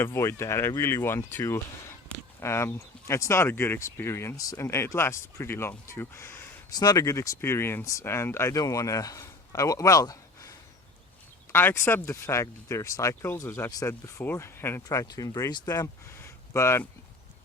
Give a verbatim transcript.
avoid that. I really want to, um, it's not a good experience, and it lasts pretty long too. It's not a good experience, and I don't want to, I, well, I accept the fact that there are cycles, as I've said before, and I try to embrace them, but